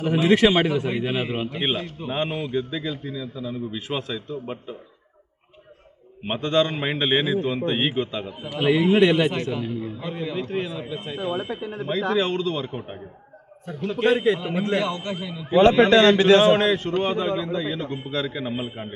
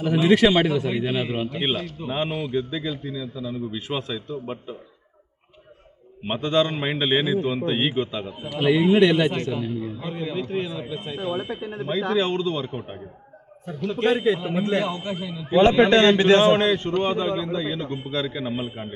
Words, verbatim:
ನಿರೀಕ್ಷೆ ಮಾಡಿದ್ರೆ ಸರ್ ಇದೇನಾದರೂ ಅಂತ? ಇಲ್ಲ, ನಾನು ಗೆದ್ದೆ ಗೆಲ್ತೀನಿ ಅಂತ ನನಗೂ ವಿಶ್ವಾಸ ಇತ್ತು. ಬಟ್ ಮತದಾರನ ಮೈಂಡಲ್ಲಿ ಏನಿತ್ತು ಅಂತ ಈಗ ಗೊತ್ತಾಗುತ್ತೆ. ಮೈತ್ರಿ ಅವ್ರದ್ದು ವರ್ಕೌಟ್ ಆಗಿದೆ. ಚುನಾವಣೆ ಶುರುವಾದಾಗಲಿಂದ ಏನು ಗುಂಪುಗಾರಿಕೆ ನಮ್ಮಲ್ಲಿ ಕಾಣಲಿಲ್ಲ.